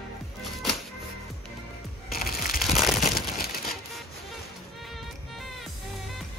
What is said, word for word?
(no speech)